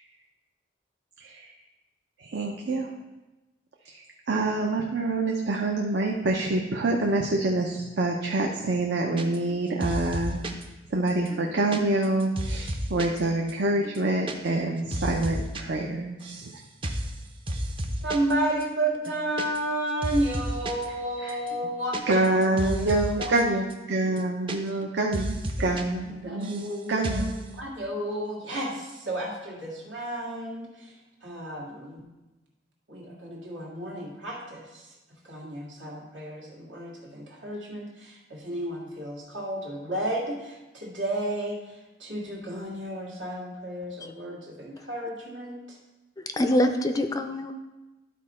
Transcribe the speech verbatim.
Thank you. Uh, left my room is behind the mic, but she put a message in this uh, chat saying that we need uh, somebody for Ganyo, words of encouragement, and silent prayers. Somebody for Ganyo. Ganyo, Ganyo, Ganyo, Ganyo, Ganyo, Ganyo. Yes! So after this round, um, we are going to do our morning practice of Ganyo, silent prayers, and words of encouragement. If anyone feels called or led today to do Ganyo or silent prayers or words of encouragement, I'd love to do Ganyo.